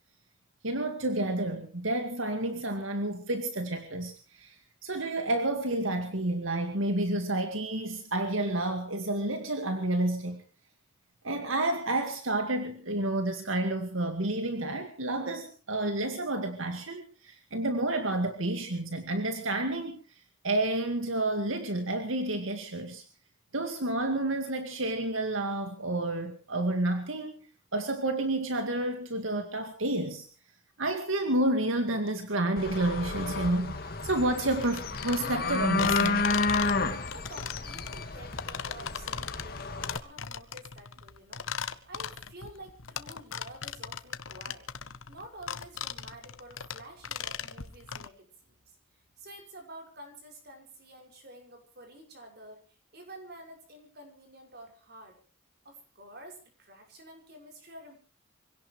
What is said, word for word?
you know, together than finding someone who fits the checklist. So, do you ever feel that way? Like maybe society's ideal love is a little unrealistic? And I've I've started, you know, this kind of uh, believing that love is uh, less about the passion and the more about the patience and understanding and uh, little everyday gestures. Those small moments like sharing a love or over nothing or supporting each other through the tough days. I feel more real than this grand declarations, you know. So, what's your per- perspective on this? Yes, I have noticed that too, you know. I feel like true love is often quiet, not always dramatic or flashy like movies make it seems. So it's about consistency and showing up for each other even when it's inconvenient or hard. Of course, attraction and chemistry are